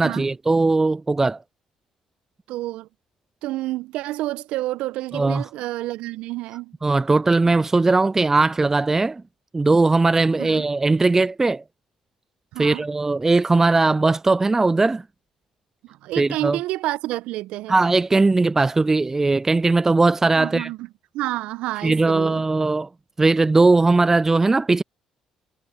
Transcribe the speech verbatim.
चाहिए तो होगा। तो तुम क्या सोचते हो, टोटल कितने अ, लगाने हैं? टोटल मैं सोच रहा हूँ कि आठ लगाते हैं, दो हमारे हाँ। एंट्री गेट पे, फिर हाँ, अ, एक हमारा बस स्टॉप है ना उधर, एक फिर अ, कैंटीन के पास रख लेते हैं। हाँ एक कैंटीन के पास, क्योंकि कैंटीन में तो बहुत सारे आते हैं। हाँ हाँ हाँ, फिर इसलिए। अ, फिर दो हमारा जो है ना पीछे